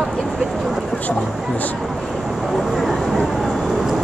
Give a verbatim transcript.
Individual.